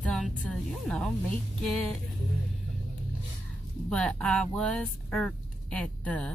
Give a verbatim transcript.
them to, you know, make it. But I was irked at the